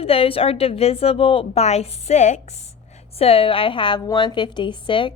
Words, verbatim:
Those are divisible by six. So I have one hundred fifty-six